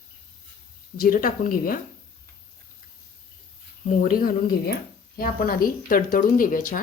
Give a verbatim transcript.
जिरं टाकून घेऊया, मोहरी घालून घेऊया. हे आपण आधी तडतडून देऊया छान.